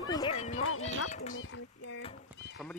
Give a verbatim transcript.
Somebody